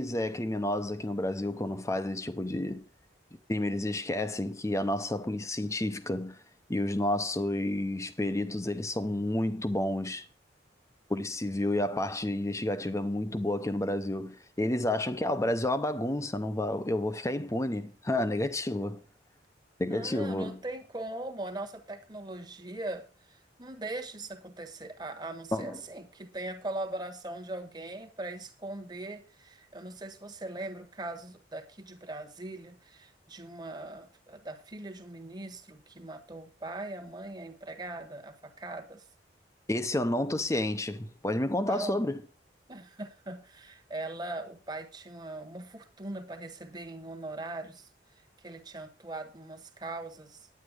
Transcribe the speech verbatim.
é, criminosos aqui no Brasil, quando fazem esse tipo de crime, eles esquecem que a nossa polícia científica e os nossos peritos, eles são muito bons. A Polícia Civil e a parte investigativa é muito boa aqui no Brasil. Eles acham que ah, o Brasil é uma bagunça, não vai, eu vou ficar impune. Ah, negativo. Negativo. Não, não tem como. A nossa tecnologia não deixa isso acontecer, a, a não ser assim, que tenha colaboração de alguém para esconder. Eu não sei se você lembra o caso daqui de Brasília, de uma, da filha de um ministro que matou o pai, a mãe, a empregada, a facadas. Esse eu não tô ciente. Pode me contar não. sobre. Ela, o pai tinha uma, uma fortuna para receber em honorários, que ele tinha atuado em umas causas